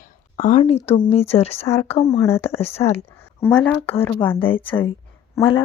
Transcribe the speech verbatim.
आणि तुम्ही जर सारखं म्हणत असाल मला घर बांधायचंय, मला